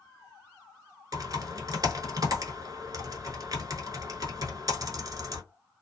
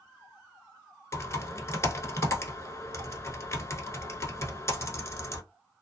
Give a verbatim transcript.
(no speech)